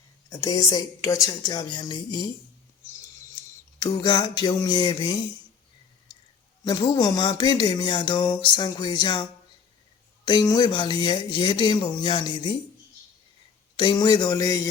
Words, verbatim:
အသေးစိတ်တွက်ချက်ကြပြန်လေ၏သူကပြုံးမြဲပင်နဖူးပေါ်မှာပင့်တယ်မရသောစံခွေကြောင့်တိမ်မွေ့ပါလျက်ရဲတင်းပုံရနေသည်တိမ်မွေ့တော်လဲ